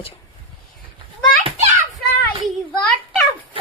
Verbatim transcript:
Butterfly, butterfly.